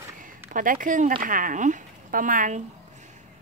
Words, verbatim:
พอได้ครึ่งกระถางประมาณ